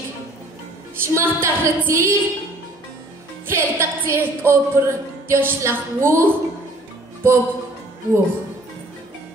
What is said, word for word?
Schmachtach Rezi, Keltach Zirk Oper, Joschlach Wuch, Bob Wuch.